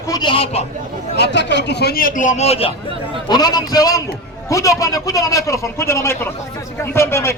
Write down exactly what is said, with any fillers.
Kuja hapa, nataka utufanyie dua moja. Unaona mzee wangu, kuja upande, kuja na microphone, kuja na microphone. Mpe mpe